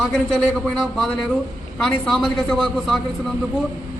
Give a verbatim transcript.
సహకరించలేకపోయినా బాధ లేదు, కానీ సామాజిక సేవకు సహకరించినందుకు